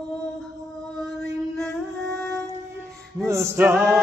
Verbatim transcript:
holy night, the stars